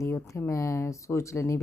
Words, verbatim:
ਉੱਥੇ ਮੈਂ ਸੋਚ ਲੈਂਦੀ